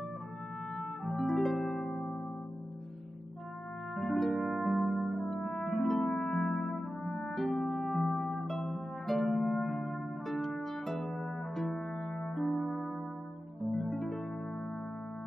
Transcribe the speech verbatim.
(no speech)